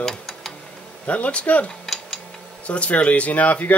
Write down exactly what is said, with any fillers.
So that looks good. So that's fairly easy. Now if you guys